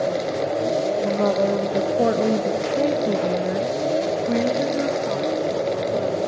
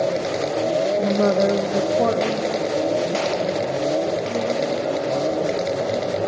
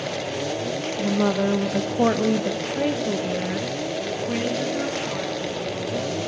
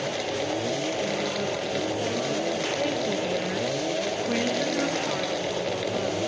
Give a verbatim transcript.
My mother was a court invitation there.